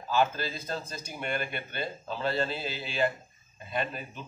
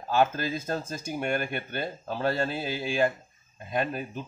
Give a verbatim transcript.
আর্থ resistance testing মেয়ারের ক্ষেত্রে আমরা জানি এই এই হ্যান্ড